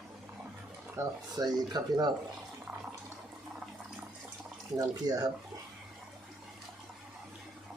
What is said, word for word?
เอาใส่อีกครับพี่น้องน้ำเพียครับ